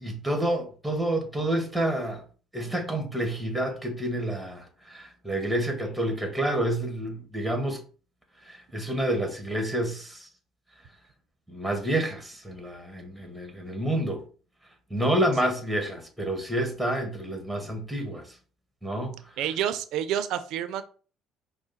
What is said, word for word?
Y todo, todo, toda esta, esta complejidad que tiene la, la Iglesia Católica, claro, es, digamos, es una de las iglesias más viejas en la, en, en el, en el mundo. No la Sí. más viejas, pero sí está entre las más antiguas, ¿no? Ellos, ellos afirman